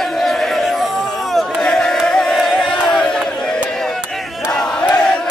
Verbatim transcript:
¡La